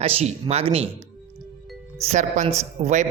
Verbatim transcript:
अशी मागणी सरपंच वै